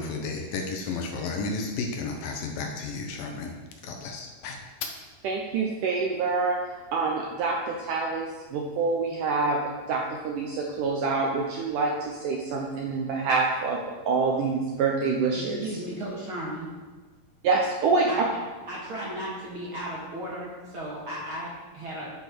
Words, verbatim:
Good day. Thank you so much for allowing me to speak, and I'll pass it back to you, Charmaine. God bless. Bye. Thank you, Favor. Um, Doctor Tallis, before we have Doctor Felisa close out, would you like to say something in behalf of all these birthday wishes? Excuse me, Coach Charmaine. Yes. Oh, wait. I, I try not to be out of order, so I, I had a